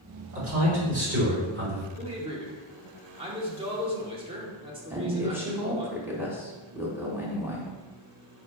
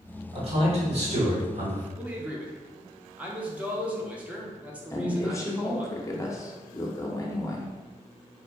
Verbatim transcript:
Apply to the steward of... We agree. I'm as dull as an oyster. That's the and reason if I she won't forgive us, we'll go anyway.